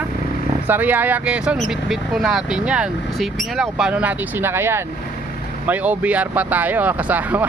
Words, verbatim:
Sariaya, Quezon, bit-bit po natin yan. Isipin nyo lang kung paano natin sinakayan. May O B R pa tayo kasama.